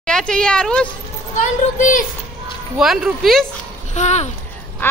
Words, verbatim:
क्या चाहिए Aarush? One rupees. One rupees? हाँ।